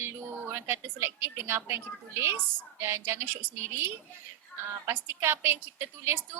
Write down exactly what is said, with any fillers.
perlu orang kata selektif dengan apa yang kita tulis dan jangan syok sendiri. Uh, pastikan apa yang kita tulis tu